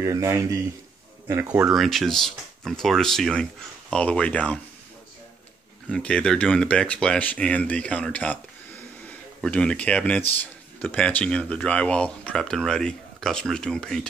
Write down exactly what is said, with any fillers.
We are ninety and a quarter inches from floor to ceiling all the way down. Okay, they're doing the backsplash and the countertop. We're doing the cabinets, the patching of the drywall, prepped and ready. The customer's doing painting.